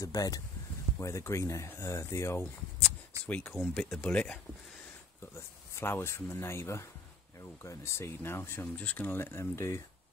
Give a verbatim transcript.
the bed where the green, uh, the old sweet corn bit the bullet. Got the flowers from the neighbour. They're all going to seed now, so I'm just going to let them do